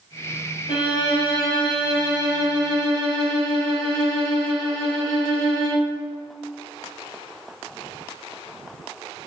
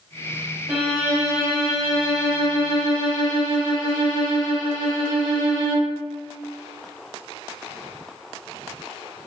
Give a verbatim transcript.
(no speech)